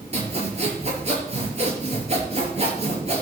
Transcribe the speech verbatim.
(no speech)